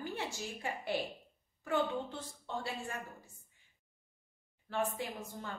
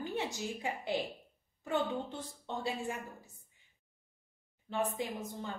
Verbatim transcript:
Minha dica é produtos organizadores. Nós temos uma